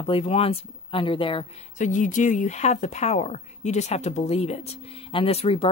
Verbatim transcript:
I believe Juan's under there. So you do, you have the power. You just have to believe it. And this rebirth